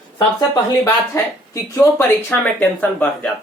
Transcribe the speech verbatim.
सबसे पहली बात है कि क्यों परीक्षा में टेंशन बढ़ जाता है।